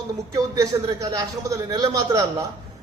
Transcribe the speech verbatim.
ಒಂದು ಮುಖ್ಯ ಉದ್ದೇಶ ಅಂದ್ರೆ ಖಾಲಿ ಆಶ್ರಮದಲ್ಲಿ ನೆಲೆ ಮಾತ್ರ ಅಲ್ಲ,